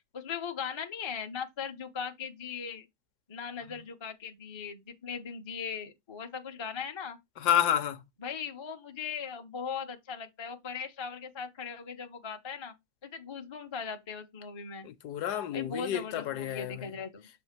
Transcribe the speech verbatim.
उसमें वो गाना नहीं है, ना सर झुका के जिए ना नजर झुका के दिए जितने दिन जिए, वो ऐसा कुछ गाना है ना। हाँ हाँ हाँ। भाई वो मुझे बहुत अच्छा लगता है, वो परेश रावल के साथ खड़े होके जब वो गाता है ना, जैसे गूजबम्स आ जाते हैं उस मूवी में। पूरा भाई मूवी बहुत इतना जबरदस्त बढ़िया मूवी है है देखा भाई। जाए तो।